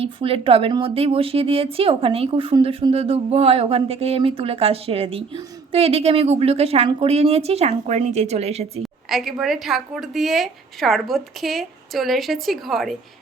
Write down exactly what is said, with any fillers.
এই ফুলের টবের মধ্যেই বসিয়ে দিয়েছি, ওখানেই খুব সুন্দর সুন্দর দুব্ব হয়, ওখান থেকেই আমি তুলে কাজ সেরে দিই। তো এদিকে আমি গুবলুকে স্নান করিয়ে নিয়েছি, স্নান করে নিচে চলে এসেছি। একেবারে ঠাকুর দিয়ে শরবত খেয়ে চলে এসেছি ঘরে।